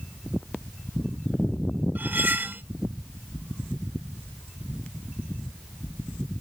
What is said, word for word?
(no speech)